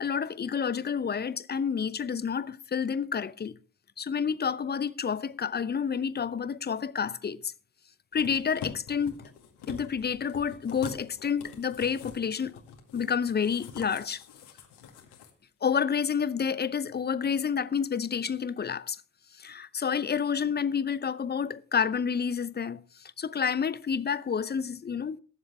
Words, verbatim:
a lot of ecological voids and nature does not fill them correctly. So when we talk about the trophic ca- uh, you know when we talk about the trophic cascades, predator extinct if the predator go, goes extinct, the prey population becomes very large. Overgrazing, if there it is overgrazing, that means vegetation can collapse. Soil erosion, when we will talk about, carbon release is there. So climate feedback worsens, you know